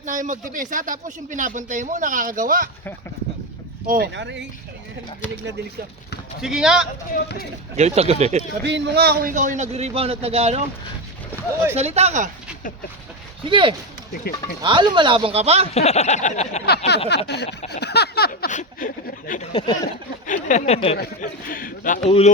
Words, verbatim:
namin magdipesa tapos yung pinapantay mo nakakagawa. Oh. Dinig na dinig siya. Sige nga. Gawin sa gabi. Sabihin mo nga kung ikaw yung nagre-rebound at nag-ano. Magsalita ka. Sige. Ah, lumalabang ka pa? Naulo.